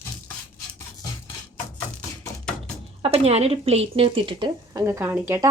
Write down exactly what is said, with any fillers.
അപ്പം ഞാനൊരു പ്ലേറ്റിനകത്ത് ഇട്ടിട്ട് അങ്ങ് കാണിക്കാം കേട്ടോ.